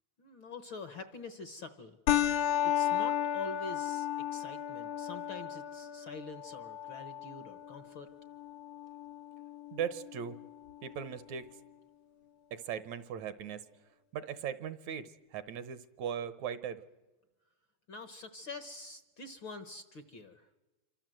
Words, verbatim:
Mm, Also, happiness is subtle. It's not always excitement. Sometimes it's silence or gratitude or comfort. That's true. People mistake excitement for happiness, but excitement fades. Happiness is qu- quieter. Now, success, this one's trickier.